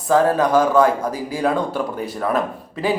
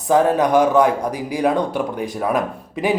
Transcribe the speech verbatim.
സരനഹർ റായ്, അത് ഇന്ത്യയിലാണ്, ഉത്തർപ്രദേശിലാണ്. പിന്നെ